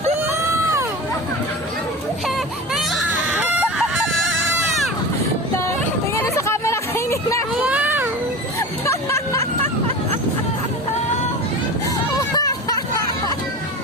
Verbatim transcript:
Tingnan na sa camera kainin na.